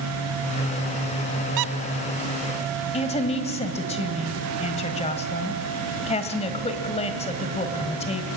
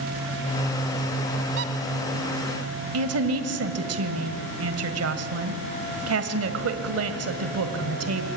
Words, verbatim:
Aunt Annice sent it to me, answered Jocelyn, casting a quick glance at the book on the table.